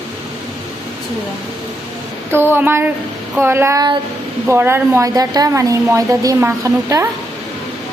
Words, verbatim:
তো আমার কলা বড়ার ময়দাটা মানে ময়দা দিয়ে মাখানোটা